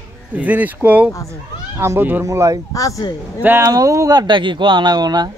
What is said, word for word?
জিনিস কও আমবো ধর্মলাই আছে তা আমগো মুগারটা কি কো আনা গো না